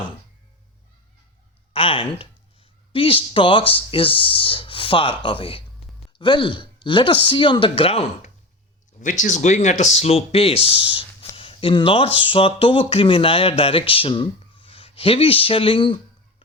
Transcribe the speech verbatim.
and peace talks is far away. Well, let us see on the ground, which is going at a slow pace. In North Swatovo Kriminaya direction, heavy shelling